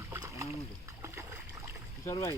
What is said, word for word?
তুষার ভাই